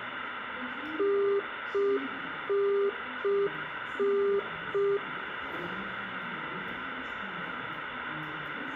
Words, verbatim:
(no speech)